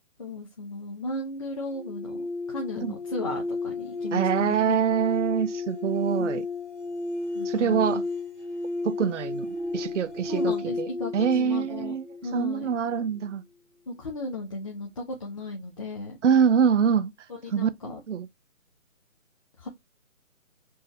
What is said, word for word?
そう、そのマングローブのカヌーのツアーとかに行きました。えー、すごい。それは国内の石垣、石垣で。石垣島の、そんなのがあるんだ。カヌーなんてね、乗ったことないので、うんうんうん。本当になんか、